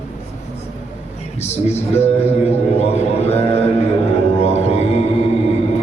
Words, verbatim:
بسم الله الرحمن الرحيم